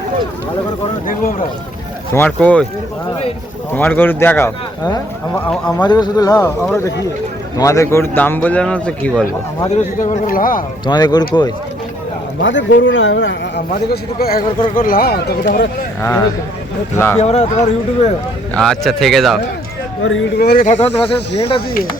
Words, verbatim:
তোমার কই তোমার গরু দেখাও। হ্যাঁ আমাদের শুধু লাও আমরা দেখি। তোমাদের গরুর দাম বললে না তো কি বলবো? আমাদের শুধু একবার করে লাও। তোমাদের গরু কই? আমাদের গরু না, আমাদের শুধু একবার করে করে লাও। তবে আমরা আমরা তোমার ইউটিউবে। আচ্ছা থেকে যাও, তোমার ইউটিউবে থাকতে তোমার ফ্রেন্ড আছে।